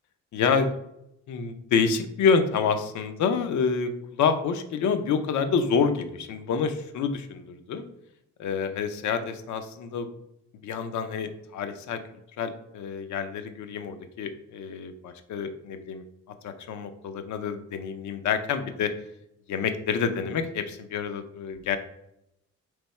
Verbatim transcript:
Ya, ımm, değişik bir yöntem aslında. Eee, kulağa hoş geliyor ama bir o kadar da zor geliyor. Şimdi bana şunu düşündürdü. Eee, hani, seyahat esnasında bir yandan, hani, tarihsel, kültürel, eee, yerleri göreyim, oradaki, eee, başka, ne bileyim, atraksiyon noktalarına da deneyimleyeyim derken bir de yemekleri de denemek, hepsini bir arada, ııı, ger